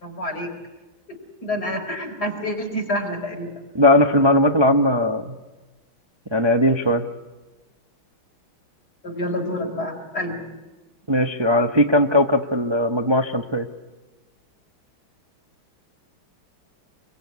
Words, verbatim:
برافو عليك. ده انا اسئلتي سهله تقريبا. لا انا في المعلومات العامة يعني قديم شوية. طب يلا دورك بقى اسالني. ماشي، آه، في كم كوكب في المجموعة الشمسية؟